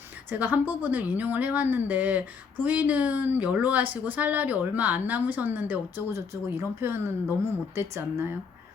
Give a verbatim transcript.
제가 한 부분을 인용을 해왔는데 부인은 연로하시고 살 날이 얼마 안 남으셨는데 어쩌고 저쩌고 이런 표현은 너무 못됐지 않나요?